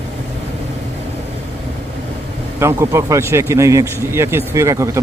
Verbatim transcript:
Tomku, pochwal się, jaki największy, jaki jest twój rekord